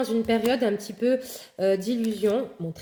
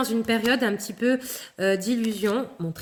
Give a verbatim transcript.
dans une période un petit peu euh, d'illusion. Bon,